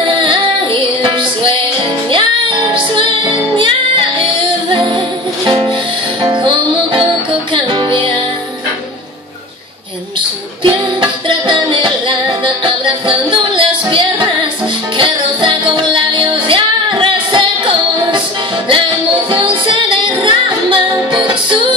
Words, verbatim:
Sueña, sueña y ve cómo poco cambia en su piedra tan helada, abrazando las piernas que roza con labios ya resecos. La emoción se derrama por su